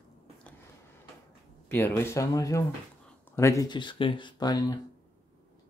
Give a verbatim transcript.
Первый санузел, родительская спальня.